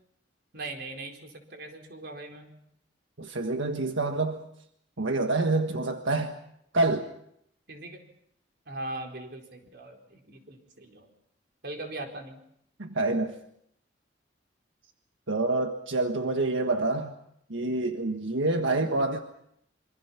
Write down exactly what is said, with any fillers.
नहीं नहीं नहीं छू सकता, कैसे छूगा भाई मैं? फिजिकल चीज का मतलब वही होता है जैसे छू सकता है कल। फिजिकल, हाँ बिल्कुल सही जवाब भाई, बिल्कुल सही जवाब। कल कभी आता नहीं। है ना। तो चल तू मुझे ये बता कि ये भाई बहुत ही